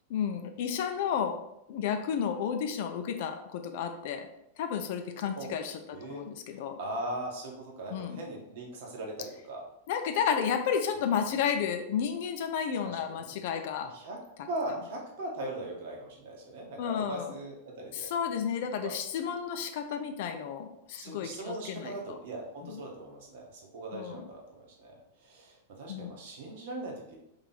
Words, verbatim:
うん、医者の役のオーディションを受けたことがあって、多分それで勘違いしちゃったと思うんですけど。うん。なんかだからやっぱりちょっと間違える、人間じゃないような間違いがたくさん。ひゃくパー頼るのは良くないかもしんないすよね。なんうかごまん。数あたりで、そうですね、だからはい。質問の仕方みたいのをすごい気をつけ質問の仕方ないと。だといや、ほんとそうだうん。と思いますね。そこが大事なのかうん。なと思いますね。ま、確かに、ま、うん。信じられない時